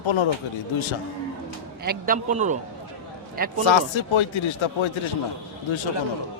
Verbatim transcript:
পনেরো করি দুইশো একদম পনেরো এক পনেরো পঁয়ত্রিশ তা পঁয়ত্রিশ না দুইশো পনেরো